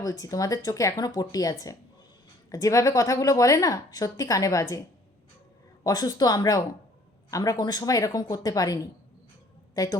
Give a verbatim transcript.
বলছি, তোমাদের চোখে এখনও পট্টি আছে। যেভাবে কথাগুলো বলে না, সত্যি কানে বাজে। অসুস্থ আমরাও, আমরা কোনো সময় এরকম করতে পারিনি। তাই